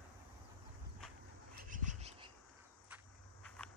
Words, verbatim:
(no speech)